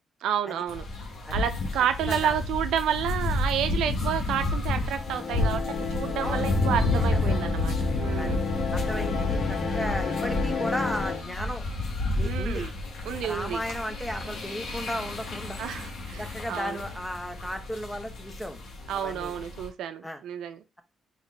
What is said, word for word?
అవును. అది. అవును. అది. అలా చక్కగా కార్టూన్‌లలాగా చూడడం వల్ల ఆ ఏజ్‌లో ఎక్కువగా కార్టూన్స్ అట్రాక్ట్ అవుతాయి గాబట్టి అట్లా చూడడం వల్ల అవును. ఎక్కువ అర్థమైపోయిందన్నమాట. అది. అర్థమైంది. చక్కగా ఇప్పటికీ కూడా ఆ జ్ఞానం హ్మ్. మీకుంది. ఉంది. ఉంది. రామాయణం అంటే అసలు తెలియకుండా ఉండకుండా చక్కగా దాని అవును. ఆ కార్టూన్‌ల వల్ల చూసావు అవన్నీను. అవునవును. చూసాను. ఆ! నిజంగా.